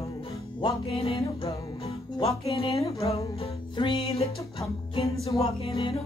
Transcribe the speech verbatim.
walking in a row, walking in a row. Three little pumpkins walking in a row.